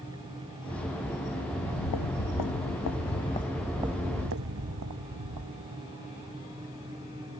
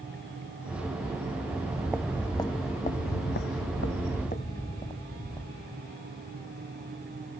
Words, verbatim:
(no speech)